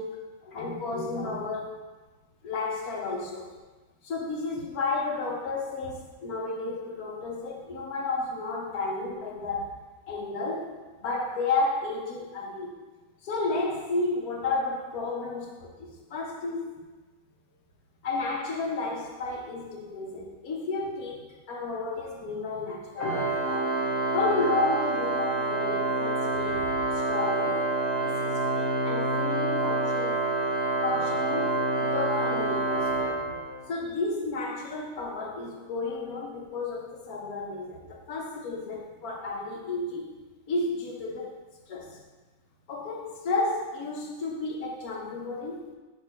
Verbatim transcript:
and causing our lifestyle also. So this is why the doctor says nowadays the doctor said human are not dying by the angle, but they are aging early. So let's see what are the problems for this. First is a natural lifespan is decreasing. If you take uh, what is meant by natural lifespan, how long human body can stay strong, resistant, and fully function, functional without a medication. So this natural power is going down because of the several reasons. The first reason for early aging is due to the stress. Okay, stress used to be a temporary